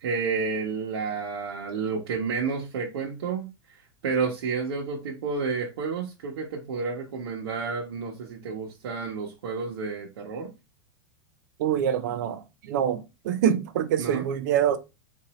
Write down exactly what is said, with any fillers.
eh, la, lo que menos frecuento, pero si es de otro tipo de juegos, creo que te podría recomendar, no sé si te gustan los juegos de terror, Uy, hermano, no, porque soy ¿no? muy miedo.